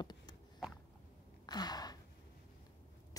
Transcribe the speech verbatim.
Ah.